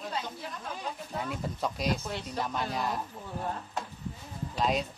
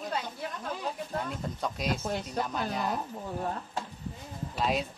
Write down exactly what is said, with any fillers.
Nah, ini pencokes ini namanya. Lain